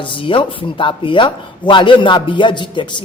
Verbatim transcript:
Walia Nabiya dit texte